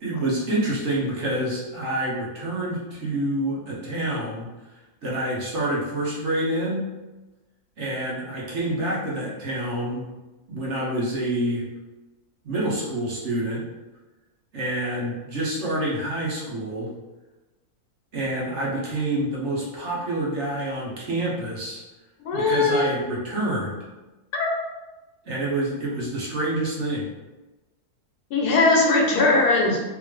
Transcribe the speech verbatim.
it was interesting because I returned to a town that I had started first grade in, and I came back to that town when I was a middle school student and just starting high school, and I became the most popular guy on campus because I had returned, and it was it was the strangest thing. He has returned.